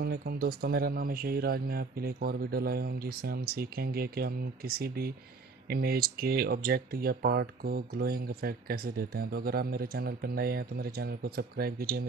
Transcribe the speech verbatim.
अस्सलामुअलैकुम दोस्तों, मेरा नाम है शहीर। आज मैं आपके लिए एक और वीडियो लाया हूँ जिससे हम सीखेंगे कि हम किसी भी इमेज के ऑब्जेक्ट या पार्ट को ग्लोइंग इफेक्ट कैसे देते हैं। तो अगर आप मेरे चैनल पर नए हैं तो मेरे चैनल को सब्सक्राइब कीजिए।